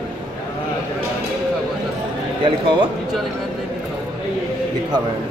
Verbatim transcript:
क्या लिखा हुआ? लिखा हुआ है